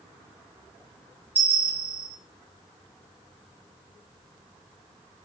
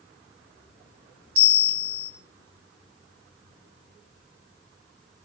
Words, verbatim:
(no speech)